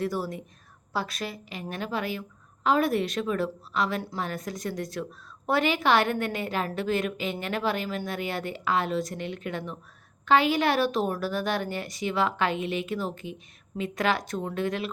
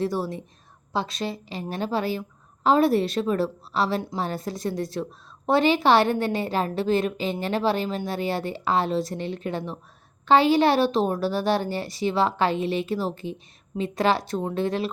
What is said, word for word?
പേടി തോന്നി. പക്ഷെ എങ്ങനെ പറയും? അവൾ ദേഷ്യപ്പെടും, അവൻ മനസ്സിൽ ചിന്തിച്ചു. ഒരേ കാര്യം തന്നെ രണ്ടുപേരും എങ്ങനെ പറയുമെന്നറിയാതെ ആലോചനയിൽ കിടന്നു. കയ്യിലാരോ തോണ്ടുന്നതറിഞ്ഞ് ശിവ കയ്യിലേക്ക് നോക്കി. മിത്ര ചൂണ്ടുവിരൽ